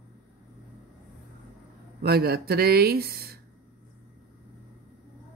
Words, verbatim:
Vai dar três.